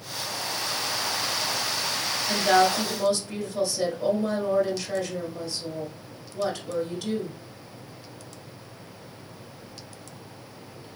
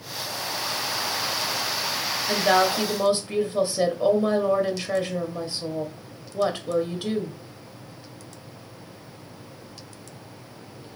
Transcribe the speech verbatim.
And Balki the most beautiful said, O my lord and treasure of my soul, what will you do?